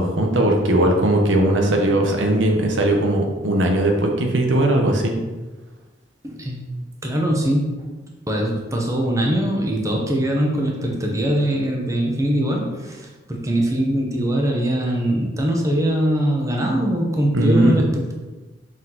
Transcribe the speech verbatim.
junta porque igual como que una salió, o sea, Endgame salió como un año después que Infinity War, algo así. Eh, claro, sí. Pues pasó un año y todos quedaron con la expectativa de, de Infinity War, porque en Infinity War habían, Thanos había ganado, cumplió mm. la expectativa.